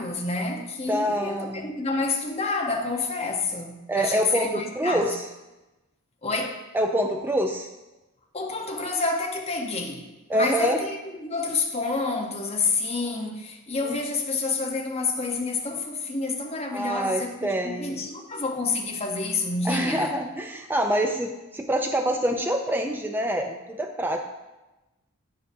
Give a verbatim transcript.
né, que eu tô Da tendo que dar uma estudada, confesso. é, Achei é que o seria ponto mais fácil. cruz? Oi? É o ponto cruz? O ponto cruz eu até que peguei, mas aí Aham. tem outros pontos, assim, e eu vejo as pessoas fazendo umas coisinhas tão fofinhas, tão maravilhosas, Ai, eu fico tipo, tem. gente, como eu vou conseguir fazer isso um dia? Ah, mas se, se praticar bastante, aprende, né? Tudo é prática.